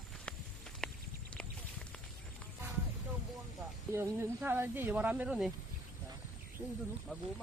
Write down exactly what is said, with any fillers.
Yung sa di, marami ron eh. Yung doon.